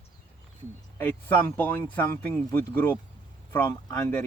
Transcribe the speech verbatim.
at some point something would grow from under